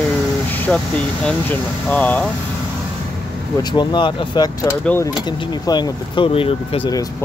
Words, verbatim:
To shut the engine off, which will not affect our ability to continue playing with the code reader because it is